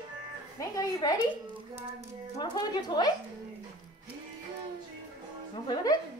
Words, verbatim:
Mango, are you ready? Want to play with your toy? Want to play with it?